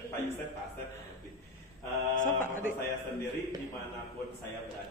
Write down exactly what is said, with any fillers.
Pak Yusef, Pak Asep, uh, menurut saya sendiri dimanapun saya berada